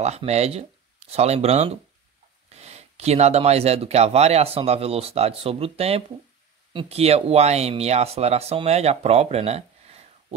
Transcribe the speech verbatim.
média, só lembrando que nada mais é do que a variação da velocidade sobre o tempo, em que o A M é a aceleração média, a própria, né?